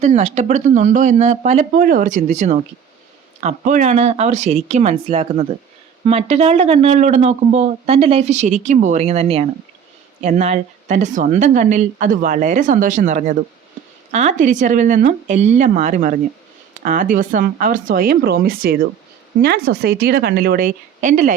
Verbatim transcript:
നഷ്ടപ്പെടുത്തുന്നുണ്ടോ എന്ന് പലപ്പോഴും അവർ ചിന്തിച്ചു നോക്കി. അപ്പോഴാണ് അവർ ശരിക്കും മനസ്സിലാക്കുന്നത്, മറ്റൊരാളുടെ കണ്ണുകളിലൂടെ നോക്കുമ്പോൾ തൻ്റെ ലൈഫ് ശരിക്കും ബോറിങ് തന്നെയാണ്. എന്നാൽ തൻ്റെ സ്വന്തം കണ്ണിൽ അത് വളരെ സന്തോഷം നിറഞ്ഞതും. ആ തിരിച്ചറിവിൽ നിന്നും എല്ലാം മാറി മറിഞ്ഞു. ആ ദിവസം അവർ സ്വയം പ്രോമിസ് ചെയ്തു, ഞാൻ സൊസൈറ്റിയുടെ കണ്ണിലൂടെ എൻ്റെ